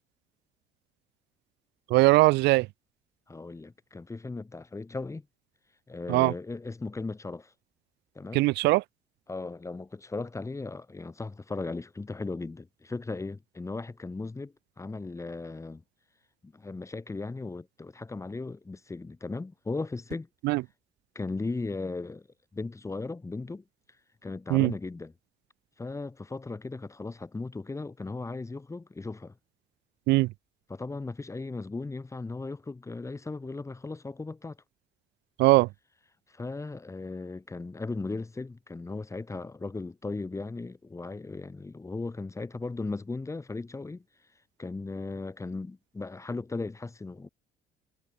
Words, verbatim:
غيروها ازاي؟ هقول لك، كان في فيلم بتاع فريد شوقي، اه. آه اسمه كلمة شرف. تمام. كلمة شرف. اه لو ما كنتش اتفرجت عليه، آه، يعني انصحك تتفرج عليه، فكرته حلوة جدا. الفكرة ايه؟ ان واحد كان مذنب، عمل آه مشاكل يعني، وات- واتحكم عليه بالسجن. تمام. وهو في السجن تمام. كان ليه آه بنت صغيرة، بنته كانت امم. تعبانة جدا. ففي فترة كده كانت خلاص هتموت وكده، وكان هو عايز يخرج يشوفها. امم. فطبعا ما فيش أي مسجون ينفع إن هو يخرج لأي سبب غير لما يخلص العقوبة بتاعته. اه. فكان قابل مدير السجن، كان هو ساعتها راجل طيب يعني، وعي يعني، وهو كان ساعتها برضو المسجون ده فريد شوقي. كان آه، كان بقى حاله ابتدى يتحسن،